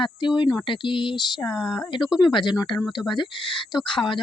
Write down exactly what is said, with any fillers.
রাত্রি ওই নটা কি এরকমই বাজে, নটার মতো বাজে। তো খাওয়া দাওয়া